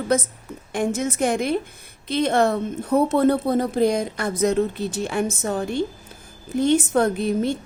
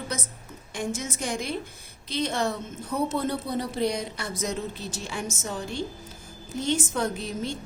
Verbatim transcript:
बस एंजल्स कह रहे कि होपोनोपोनो प्रेयर आप ज़रूर कीजिए। I am sorry, please forgive me.